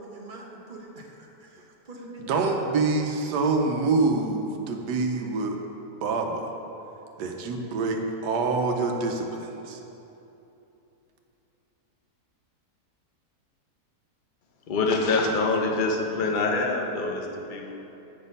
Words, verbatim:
Don't be so moved to be with Baba that you break all your disciplines. What if that's the only discipline I have, though, is to be